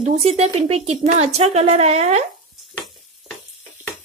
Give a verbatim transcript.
दूसरी तरफ इन पे कितना अच्छा कलर आया है।